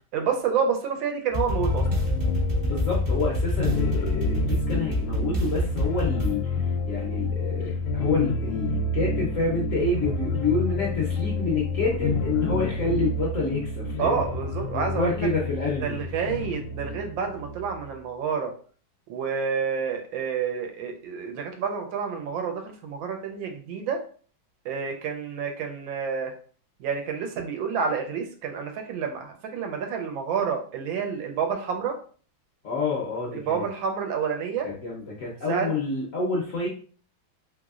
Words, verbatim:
البصه اللي هو بص له فيها دي كان هو موته اصلا. بالظبط، هو اساسا البوليس كان هيموته، بس هو ال... يعني ال... هو الكاتب فاهم انت ايه، بيقول منها تسليك من الكاتب ان هو يخلي البطل يكسب. اه بالظبط، عايز اقول كده في القلب ده لغايه ده لغايه بعد ما طلع من المغاره و لغايه بعد ما طلع من المغاره ودخل في مغاره تانية جديده. كان كان يعني كان لسه بيقول لي على اغريس. كان انا فاكر لما فاكر لما دخل المغاره اللي هي البوابه الحمراء. اه اه البوابه الحمراء الاولانيه كانت جامده، كانت اول اول فايت